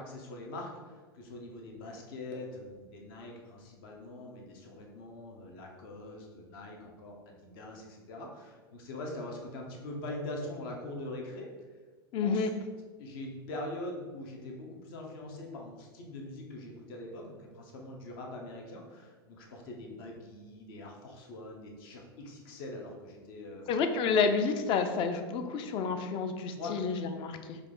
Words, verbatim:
axé sur les marques, que ce soit au niveau des baskets, des Nike principalement, mais des survêtements, euh, Lacoste, Nike encore, Adidas, et cetera. Donc c'est vrai, c'est avoir ce côté un petit peu validation dans la cour de récré. Mmh. Ensuite, j'ai une période où j'étais beaucoup plus influencé par mon style de musique que j'écoutais à l'époque, donc, heu, principalement du rap américain. Donc je portais des baggy, des Air Force One, des t-shirts X X L alors que j'étais, heu C'est vrai que la musique, ça ça joue beaucoup sur l'influence du ouais. style, j'ai remarqué.